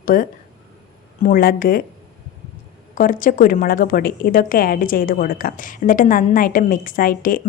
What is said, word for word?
ഉപ്പ്, മുളക്, കുറച്ച് കുരുമുളക് പൊടി ഇതൊക്കെ ആഡ് ചെയ്ത് കൊടുക്കാം. എന്നിട്ട് നന്നായിട്ട് മിക്സായിട്ട്